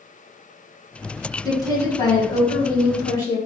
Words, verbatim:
dictated by an overweening Prussian